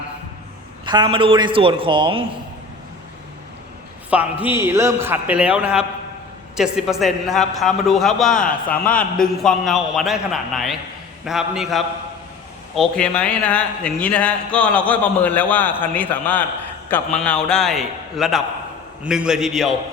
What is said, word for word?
พามาดูในส่วนของฝั่งที่เริ่มขัดไปแล้วนะครับ เจ็ดสิบเปอร์เซ็นต์ นะครับพามาดูครับว่าสามารถดึงความเงาออกมาได้ขนาดไหนนะครับนี่ครับโอเคไหมนะฮะอย่างนี้นะฮะก็เราก็ประเมินแล้วว่าคันนี้สามารถกลับมาเงาได้ระดับหนึ่งเลยทีเดียว